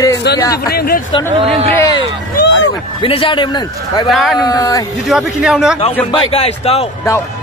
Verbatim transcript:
Bener sih ada bener. Bye bye. Video apa kini awalnya? Bye guys, tau.